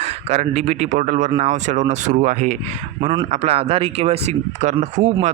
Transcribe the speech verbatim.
कारण डी बी टी पोर्टलवर नाव चढवणं सुरू आहे. म्हणून आपला आधार ई के वाय सी करणं खूप महत्त्वाचं